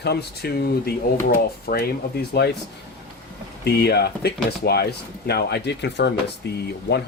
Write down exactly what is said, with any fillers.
comes to the overall frame of these lights, the uh, thickness-wise, now I did confirm this, the one